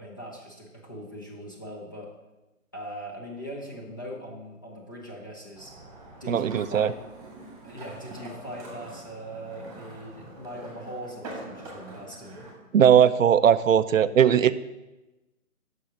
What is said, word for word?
I mean, that's just a, a cool visual as well. But uh, I mean, the only thing of note on, on the bridge, I guess, is. I know what you're going to say. Yeah, did you fight that uh, the Night on the Halls or just run past it? No, I fought. I fought it. It was. It,